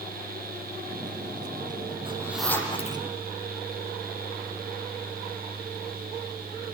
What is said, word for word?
(no speech)